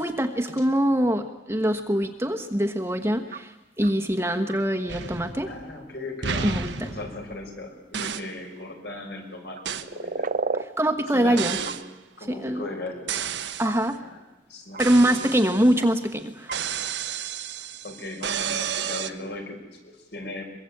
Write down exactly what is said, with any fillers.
Es como los cubitos de cebolla y cilantro y el tomate. ¿Qué, qué agüita? Salsa fresca, que cortan el tomate. Como pico de gallo. ¿Sí? Pico de gallo. Ajá. Pero más pequeño, mucho más pequeño. Ok, no, no, no, no, no, no, no, no, tiene